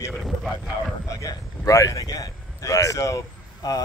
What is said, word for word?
be able to provide power again, right. and again. And right. so